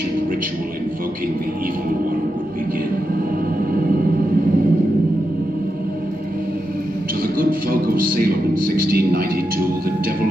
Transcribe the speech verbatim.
ritual invoking the evil one would begin. To the good folk of Salem in sixteen ninety-two, the devil